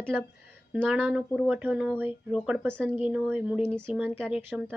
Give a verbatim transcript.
મતલબ નાણાંનો પુરવઠો ન હોય, રોકડ પસંદગી ન હોય, મૂડીની સીમાંત કાર્યક્ષમતા